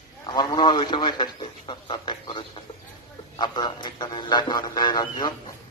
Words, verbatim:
আমার মনে হয় ওই সময় শেষ ত্যাগ করেছেন। আপনারা এখানে লাইভে অনেক জায়গায় রাখবেন।